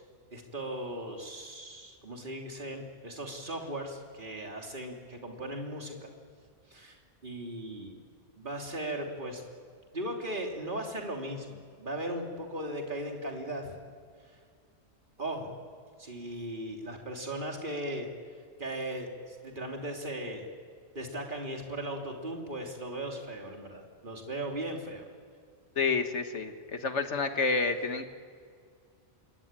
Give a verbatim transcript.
estos, ¿cómo se dice? Estos softwares que hacen, que componen música. Y va a ser, pues, digo que no va a ser lo mismo, va a haber un poco de decaída en calidad. Ojo, si las personas que, que literalmente se destacan y es por el autotune, pues lo veo feo, en verdad. Los veo bien feo. Sí, sí, sí. Esas personas que tienen